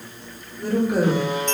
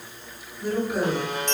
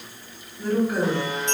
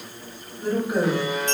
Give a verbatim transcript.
Little girl.